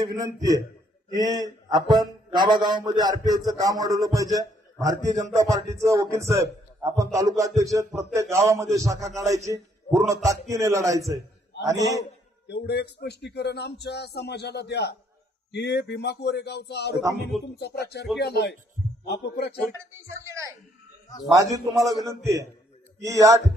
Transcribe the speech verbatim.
विनंती आहे की आपण गावागावामध्ये आरपीआयचं काम वाढवलं पाहिजे. भारतीय जनता पार्टीचं वकील साहेब आपण तालुका अध्यक्ष प्रत्येक गावामध्ये शाखा काढायची, पूर्ण ताकदीने लढायचंय. आणि एवढं एक स्पष्टीकरण आमच्या समाजाला द्या की भीमा कोरेगावचा आरोप म्हणून तुमचा प्रचार केलाय, अपप्रचार. माझी तुम्हाला विनंती आहे की या